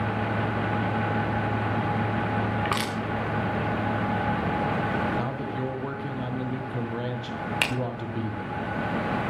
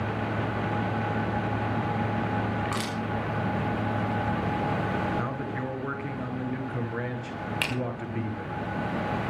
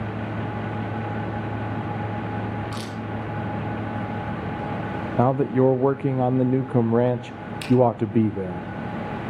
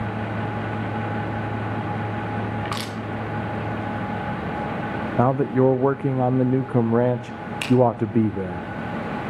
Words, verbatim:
Now that you're working on the Newcomb Ranch, you ought to be there.